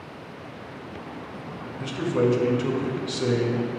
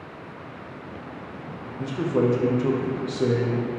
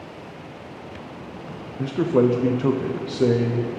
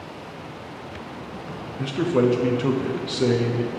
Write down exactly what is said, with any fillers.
Mister Fledgeby took it, saying,